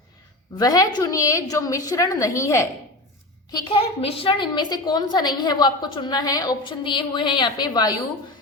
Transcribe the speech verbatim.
वह चुनिए जो मिश्रण नहीं है। ठीक है, मिश्रण इनमें से कौन सा नहीं है वो आपको चुनना है। ऑप्शन दिए हुए हैं यहाँ पे वायु,